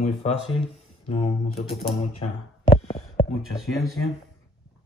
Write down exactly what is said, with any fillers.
Muy fácil, no, no se ocupa mucha, mucha ciencia.